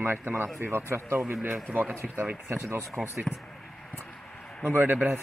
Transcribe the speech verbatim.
Märkte man att vi var trötta och vi blev tillbaka tryckta, vilket kanske inte var så konstigt. Man började